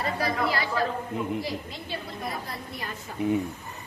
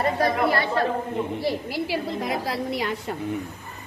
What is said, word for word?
भरद्वाज मुनि आश्रम, ये मेन टेम्पल भरद्वाज मुनि आश्रम।